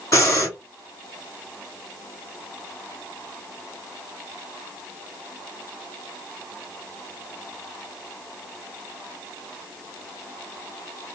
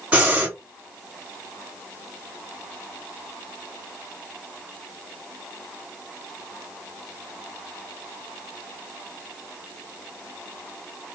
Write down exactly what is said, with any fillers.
(no speech)